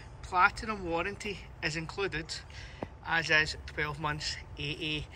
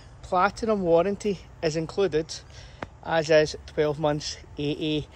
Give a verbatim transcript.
Platinum warranty is included, as is twelve months A A